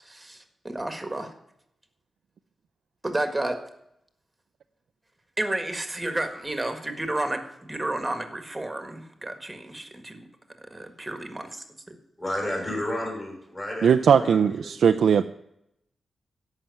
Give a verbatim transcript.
and Asherah. But that got erased. You got, you know, through Deuteronomic, Deuteronomic reform, got changed into uh, purely months. Right at Deuteronomy. Right. You're talking strictly